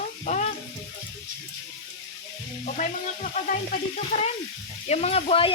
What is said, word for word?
Oh, oh may mga crocodile pa dito, friend. Yung mga buhaya.